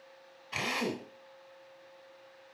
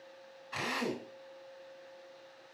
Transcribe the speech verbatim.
(no speech)